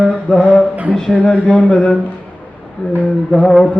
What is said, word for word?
Daha bir şeyler görmeden daha orta